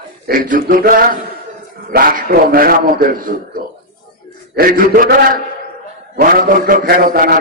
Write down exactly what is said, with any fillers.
এই যুদ্ধটা রাষ্ট্র মেরামতের যুদ্ধ, এই যুদ্ধটা গণতন্ত্র ফেরত আনার